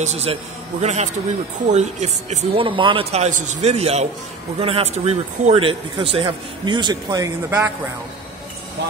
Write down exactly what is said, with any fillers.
is that we're going to have to re-record. If, if we want to monetize this video, we're going to have to re-record it because they have music playing in the background.